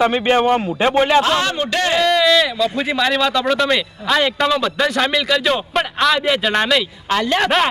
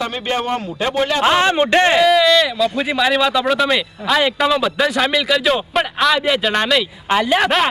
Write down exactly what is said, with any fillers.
તમે બે મોઢે બોલ્યા હા મોઢે બાપુજી મારી વાત સાંભળો તમે આ એકતામાં બધા શામિલ કરજો પણ આ બે જણા નહીં આલ્યા